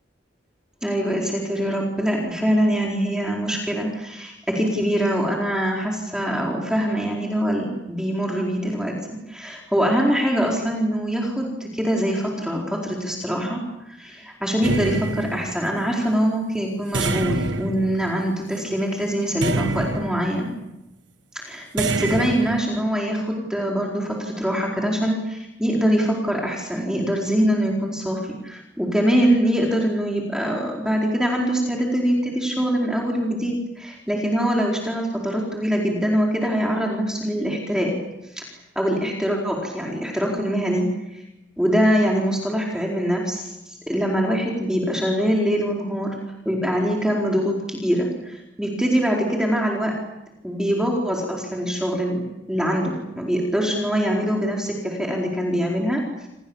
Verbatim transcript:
أيوه، يا ساتر يا رب! لأ فعلًا يعني هي مشكلة أكيد كبيرة، وأنا حاسة أو فاهمة يعني اللي هو ال بيمُر بيه دلوقتي. هو أهم حاجة أصلًا إنه ياخد كده زي فترة فترة استراحة، عشان يقدر يفكّر أحسن. أنا عارفة إن هو ممكن يكون مشغول، وإن عنده تسليمات لازم يسلّمها في وقت معيّن، بس ده ما يمنعش إن هو ياخد برضه فترة راحة كده عشان يقدر يفكّر أحسن، يقدر ذهنه إنه يكون صافي، وكمان يقدر إنه يبقى بعد كده عنده استعداد إنه يبتدي الشغل من أول وجديد. لكن هو لو اشتغل فترات طويلة جدًا هو كده هيعرّض نَفْسه للاحتراق أو الاحتراق يعني الاحتراق المهني، وده يعني مصطلح في علم النفس لمّا الواحد بيبقى شغال ليل ونهار ويبقى عليه كَم ضغوط كبيرة، بيبتدي بعد كده مع الوقت بيبوّظ أصلًا الشغل ال اللي عنده، ما بيقدرش إن هو يعمله بنفس الكفاءة اللي كان بيعملها